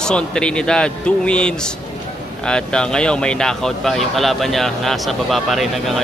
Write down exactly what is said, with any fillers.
Son Trinidad, two wins. At uh, ngayon may knockout pa. Yung kalaban niya nasa baba pa rin hanggang ngayon.